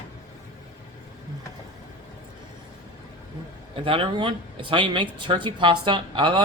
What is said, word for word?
And that, everyone, is how you make turkey pasta a la